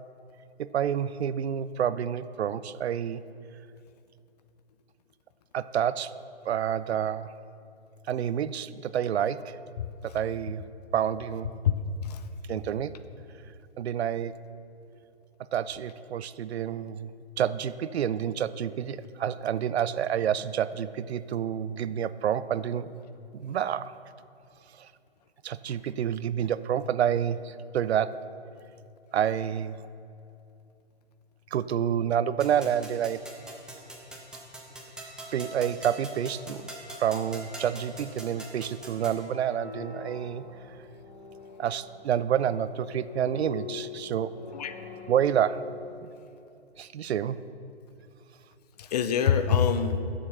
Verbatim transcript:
If I'm having problem with prompts, I attach uh, the an image that I like, that I found in internet, and then I attach it first to then ChatGPT, and then ChatGPT, as- and then as I ask ChatGPT to give me a prompt, and then blah, ChatGPT will give me the prompt, and I after that I go to Nano Banana, and then I pa- I copy paste from ChatGPT and then paste it to Nano Banana, and then I ask Nano Banana to create me an image. So voila, it's the same. Is there um